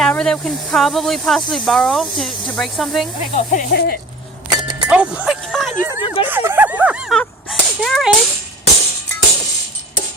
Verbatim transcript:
Hammer that we can probably possibly borrow to, to break something. Okay, go. Hit it, hit it, hit it. Oh my god, you said you're good at it. Here it is.